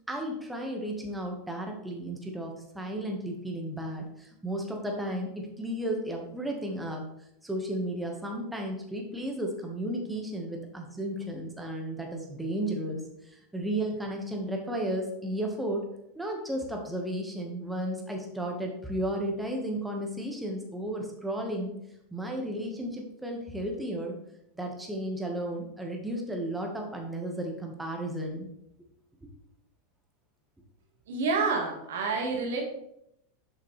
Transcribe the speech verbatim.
I try reaching out directly instead of silently feeling bad. Most of the time, it clears everything up. Social media sometimes replaces communication with assumptions, and that is dangerous. Real connection requires effort, not just observation. Once I started prioritizing conversations over scrolling, my relationship felt healthier. That change alone reduced a lot of unnecessary comparison. Yeah, I relate